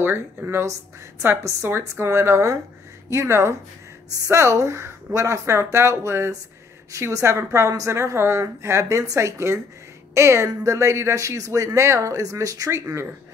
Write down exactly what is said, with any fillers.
and those type of sorts going on, you know. So what I found out was she was having problems in her home, had been taken, and the lady that she's with now is mistreating her.